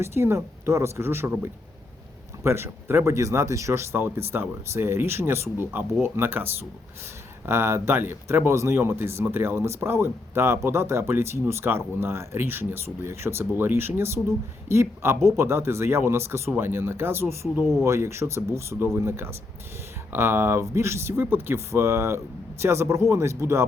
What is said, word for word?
Постійно, то розкажу, що робити. Перше, треба дізнатися, що ж стало підставою. Це рішення суду або наказ суду. Далі, треба ознайомитись з матеріалами справи та подати апеляційну скаргу на рішення суду, якщо це було рішення суду, і або подати заяву на скасування наказу судового, якщо це був судовий наказ. В більшості випадків ця заборгованість буде